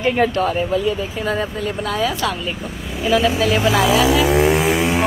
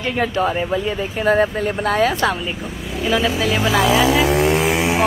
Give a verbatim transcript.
adorable, ये देखिए इन्होंने अपने लिए बनाया है, अस्सलाम वालेकुम, इन्होंने अपने लिए बनाया है